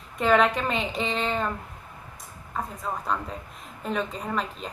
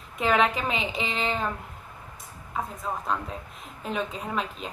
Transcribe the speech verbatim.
que de verdad que me he afianzado bastante en lo que es el maquillaje.